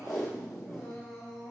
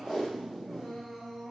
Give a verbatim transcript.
(no speech)